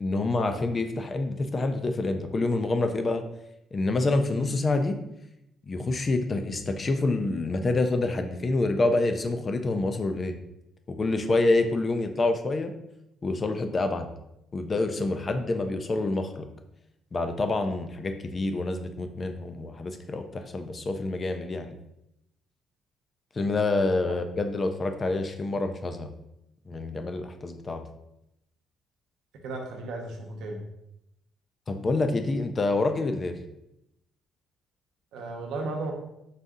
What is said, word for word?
ان هم عارفين بيفتح امتى، بتفتح امتى وتقفل امتى. كل يوم المغامره في ايه بقى؟ ان مثلا في النص ساعه دي يخشوا يكت- يستكشفوا المتاهه دي هتودي لحد فين، ويرجعوا بقى يرسموا خريطه هم وصلوا لايه. وكل شويه ايه، كل يوم يطلعوا شويه ويوصلوا لحته ابعد، ويبداوا يرسموا لحد ما بيوصلوا للمخرج. بعد طبعا حاجات كتير وناس بتموت منهم واحداث كتير قوي بتحصل، بس هو فيلم جامد يعني. الفيلم ده بجد لو اتفرجت عليه عشرين مره مش هزهق من جمال الاحداث بتاعته. انت كده هتخليك عايز اشوفه تاني. طب بقول لك ايه، دي انت وراك ايه بالليل؟ آه والله ما